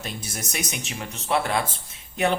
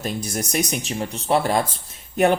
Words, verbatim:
tem dezesseis centímetros quadrados e ela